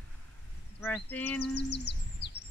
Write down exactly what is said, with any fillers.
Breath in.